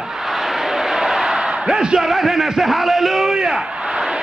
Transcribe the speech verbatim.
Raise your right hand and say hallelujah.